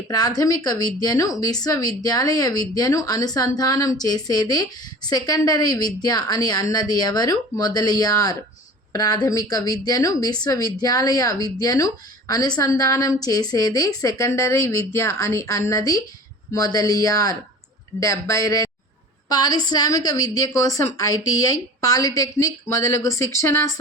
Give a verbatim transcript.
ప్రాథమిక విద్యను విశ్వవిద్యాలయ విద్యను అనుసంధానం చేసేదే సెకండరీ విద్య అని అన్నది ఎవరు? మొదలియార్. ప్రాథమిక విద్యను విశ్వవిద్యాలయ విద్యను అనుసంధానం చేసేదే సెకండరీ విద్య అని అన్నది మొదలియార్. డెబ్బై రెండు పారిశ్రామిక విద్య కోసం ఐటీఐ, పాలిటెక్నిక్ మొదలగు శిక్షణ